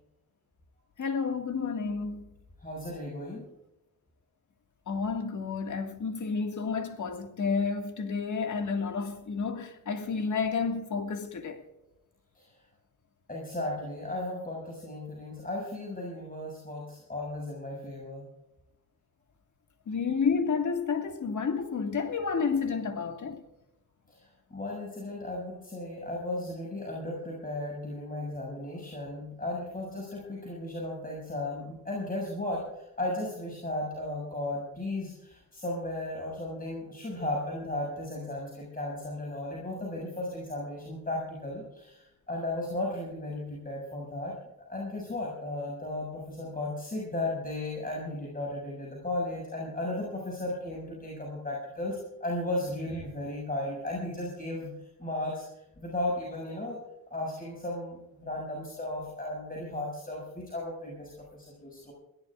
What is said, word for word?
Hello, good morning. How's the day going? All good. I'm feeling so much positive today and a lot of, you know, I feel like I'm focused today. Exactly, I have got the same feelings. I feel the universe works always in my favor. Really? That is that is wonderful. Tell me one incident about it. One incident I would say I was really underprepared during my examination, and it was just a quick revision of the exam. And guess what? I just wish that, uh, God, please, somewhere or something should happen that these exams get cancelled and all. It was the very first examination, practical, and I was not really very prepared for that. And guess what? Uh, the professor got sick that day and he did not attend the college. And another professor came to take our practicals and he was really very kind and he just gave marks without even, you know, asking some random stuff and very hard stuff which our previous professor used to.